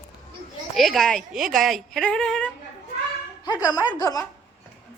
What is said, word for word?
એ ગાય એ ગાય હેડા હેડા હેડા હે ઘરમાં હે ઘરમાં